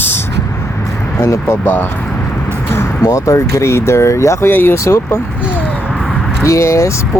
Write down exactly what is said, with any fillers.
Ano pa ba? Motor grader. Yeah, Kuya Yusuf? Yes po.